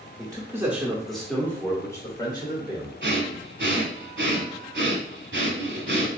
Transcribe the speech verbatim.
He took possession of the stone fort which the French had abandoned.